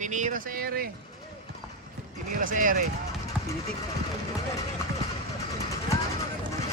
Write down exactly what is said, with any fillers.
Tinira sa ere. Tinira sa ere. Tinitik.